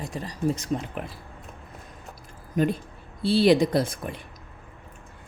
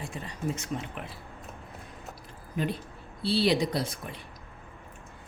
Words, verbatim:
ಈ ಥರ ಮಿಕ್ಸ್ ಮಾಡ್ಕೊಳ್ಳಿ. ನೋಡಿ ಈ ಎದ್ದು ಕಲಿಸ್ಕೊಳ್ಳಿ.